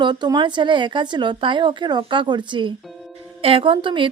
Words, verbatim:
তোমার ছেলে একা ছিল তাই ওকে রক্ষা করছি। এখন তুমি